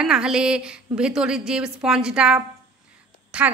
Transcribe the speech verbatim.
না হলে ভেতরে যে স্পঞ্জটা থাক